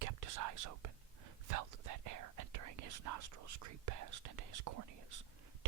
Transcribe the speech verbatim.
kept his eyes open, felt that air entering his nostrils creep past into his corneas,